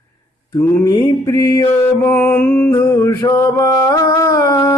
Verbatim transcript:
তুমি প্রিয় বন্ধু সবার।